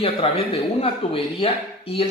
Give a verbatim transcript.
a través de una tubería y el